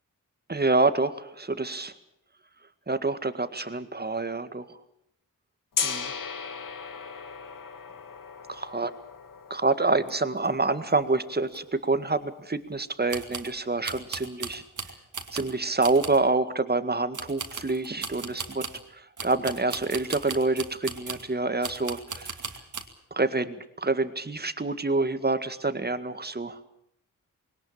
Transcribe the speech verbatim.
Ja, doch, so das ja doch, da gab's schon 'n paar, ja, doch. Mhm. Grad grad eins am am Anfang, wo ich zu zu begonnen habe mit dem Fitnesstraining, das war schon ziemlich ziemlich sauber auch. Da war immer Handtuchpflicht und es wurde da haben dann eher so ältere Leute trainiert, ja, eher so Präven Präventivstudio hi war das dann eher noch so.